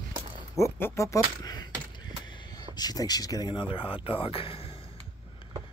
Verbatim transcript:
Whoop, whoop, whoop, whoop. She thinks she's getting another hot dog.